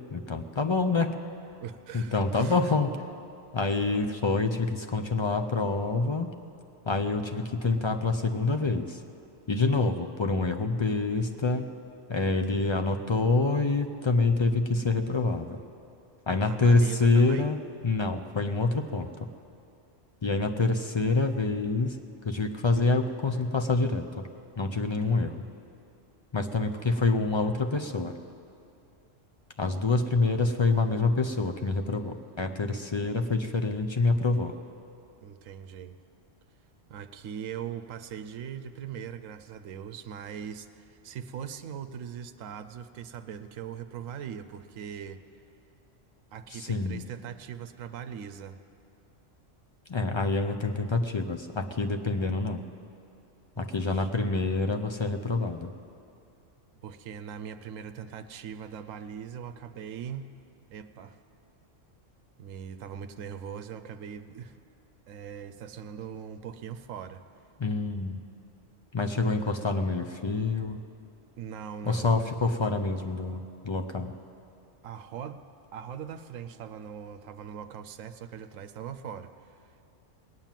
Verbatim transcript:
Então tá bom, né? Então tá bom. Aí foi, tive que descontinuar a prova. Aí eu tive que tentar pela segunda vez. E de novo, por um erro besta, é, ele anotou e também teve que ser reprovado. Aí na terceira, não, foi em outro ponto. E aí na terceira vez que eu tive que fazer, aí eu consegui passar direto. Não tive nenhum erro. Mas também porque foi uma outra pessoa. As duas primeiras foi uma mesma pessoa que me reprovou. A terceira foi diferente e me aprovou. Entendi. Aqui eu passei de, de primeira, graças a Deus, mas se fosse em outros estados eu fiquei sabendo que eu reprovaria, porque aqui tem Sim. três tentativas para baliza. É, aí ainda tem tentativas. Aqui, dependendo, não. Aqui já na primeira você é reprovado. Porque na minha primeira tentativa da baliza eu acabei. Epa! Me tava muito nervoso, eu acabei é, estacionando um pouquinho fora. Hum, mas chegou a encostar no meio-fio? Não, não. Ou só ficou fora mesmo do, do local? A roda, a roda da frente estava no, tava no local certo, só que a de trás estava fora.